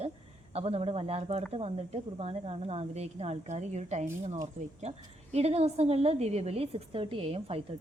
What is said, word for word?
അപ്പോൾ നമ്മുടെ വല്ലാർപാടത്ത് വന്നിട്ട് കുർബാന കാണാൻ ആഗ്രഹിക്കുന്ന ആൾക്കാർ ഈ ഒരു ടൈമിംഗ് ഒന്ന് ഓർത്ത് വയ്ക്കുക. ഇട ദിവസങ്ങളിൽ ദിവ്യബലി six thirty A M five thirty